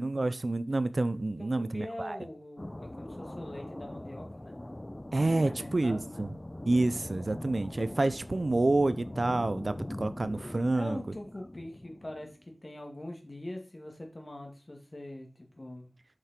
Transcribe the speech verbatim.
Não gosto muito, não me, tam- Eu não muito meu preferia vibe. o. É como se fosse o leite da mandioca, né? É, tipo Fermentado, né? isso. Isso, exatamente. Aí faz tipo um molho e tal, dá pra tu colocar no É o frango. tucupi que parece que tem alguns dias. Se você tomar antes, você, tipo.